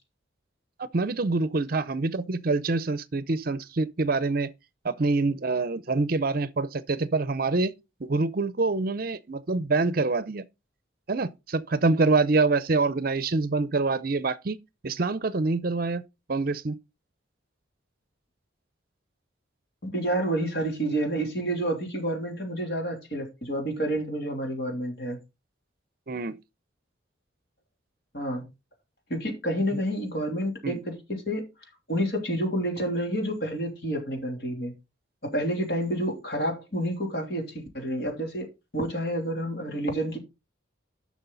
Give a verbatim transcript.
अपना भी तो गुरुकुल था, हम भी तो अपने कल्चर, संस्कृति, संस्कृत के बारे में, अपने इन अ, धर्म के बारे में पढ़ सकते थे, पर हमारे गुरुकुल को उन्होंने मतलब बैन करवा दिया, है ना, सब खत्म करवा दिया, वैसे ऑर्गेनाइजेशंस बंद करवा दिए, बाकी इस्लाम का तो नहीं करवाया कांग्रेस ने। यार वही सारी चीजें है ना, इसीलिए जो अभी की गवर्नमेंट है मुझे ज्यादा अच्छी लगती है, जो अभी करंट में जो हमारी गवर्नमेंट है। हम्म। हाँ, क्योंकि कहीं ना कहीं गवर्नमेंट हम्म। एक तरीके से उन्हीं सब चीजों को ले चल रही है जो पहले थी अपने कंट्री में। और पहले के टाइम पे जो खराब थी उन्हीं को काफी अच्छी कर रही है। अब जैसे वो चाहे, अगर हम रिलीजन की